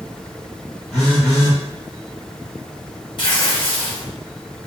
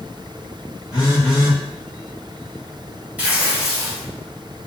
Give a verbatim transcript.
(no speech)